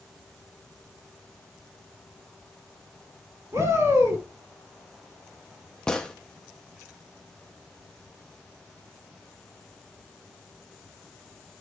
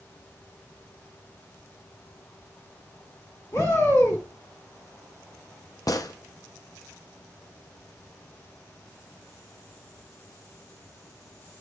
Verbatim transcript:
Woo!